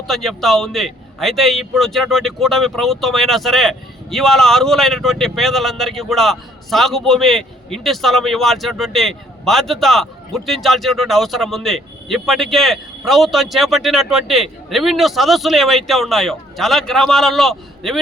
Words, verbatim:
చెప్తా ఉంది. అయితే ఇప్పుడు వచ్చినటువంటి కూటమి ప్రభుత్వం అయినా సరే ఇవాళ అర్హులైనటువంటి పేదలందరికీ కూడా సాగు భూమి, ఇంటి స్థలం ఇవ్వాల్సినటువంటి బాధ్యత గుర్తించాల్సినటువంటి అవసరం ఉంది. ఇప్పటికే ప్రభుత్వం చేపట్టినటువంటి రెవెన్యూ సదస్సులు ఏవైతే ఉన్నాయో చాలా గ్రామాలలో రెవెన్యూ